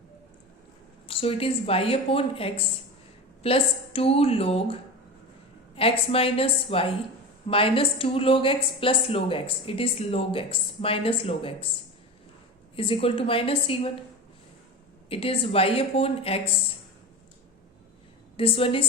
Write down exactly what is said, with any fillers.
So it is y upon x plus two log x minus y minus two log x plus log x. It is log x minus log x is equal to minus c one. It is y upon x. This one is